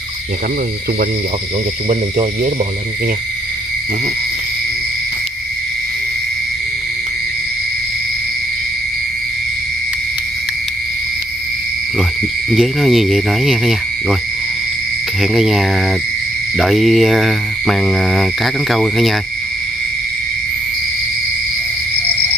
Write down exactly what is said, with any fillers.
Mình cắm trung quanh dọn dọn dẹp trung quanh đừng cho dế nó bò lên nha. Đó. Rồi dế nó như vậy đấy nha cả nhà. Rồi hẹn cả nhà đợi màn cá cắn câu cả nhà.